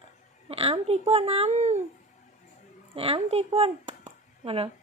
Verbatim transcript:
Nè ấm tri pôn ấm. Nè ấm tri pôn. Mana?